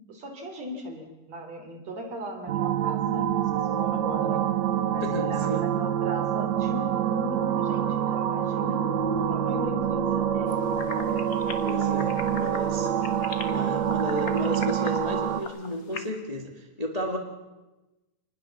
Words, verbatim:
Só tinha gente ali, na em toda aquela naquela praça, eu esqueci o nome agora, né, mas na Sim. naquela praça tinha muita gente, então imagina o tamanho da influência dele. Pois é, uma das, uma, uma das, uma das pessoas mais influentes do mundo, com certeza. Eu tava